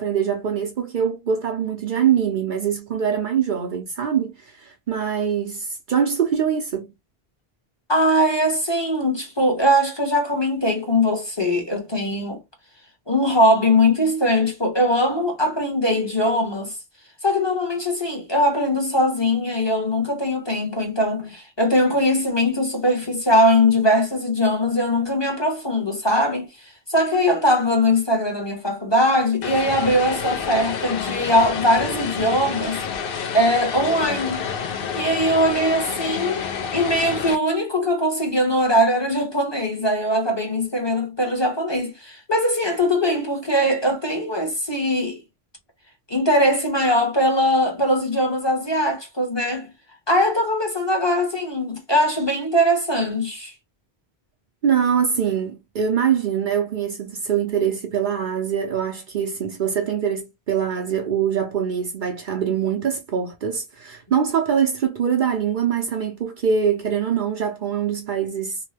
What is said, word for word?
aprender japonês porque eu gostava muito de anime, mas isso quando eu era mais jovem, sabe? Mas de onde surgiu isso? Ai, assim, tipo, eu acho que eu já comentei com você. Eu tenho um hobby muito estranho. Tipo, eu amo aprender idiomas. Só que normalmente, assim, eu aprendo sozinha e eu nunca tenho tempo. Então, eu tenho conhecimento superficial em diversos idiomas e eu nunca me aprofundo, sabe? Só que aí eu tava no Instagram da minha faculdade e aí abriu essa oferta de au- vários idiomas é, online. E aí eu olhei assim, e meio que o único que eu conseguia no horário era o japonês. Aí eu acabei me inscrevendo pelo japonês. Mas assim, é tudo bem, porque eu tenho esse interesse maior pela, pelos idiomas asiáticos, né? Aí eu tô começando agora, assim, eu acho bem interessante. Não, assim, eu imagino, né? Eu conheço do seu interesse pela Ásia. Eu acho que, assim, se você tem interesse pela Ásia, o japonês vai te abrir muitas portas. Não só pela estrutura da língua, mas também porque, querendo ou não, o Japão é um dos países